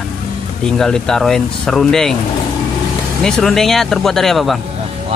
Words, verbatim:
Tinggal ditaruhin serundeng. Ini serundengnya terbuat dari apa, Bang?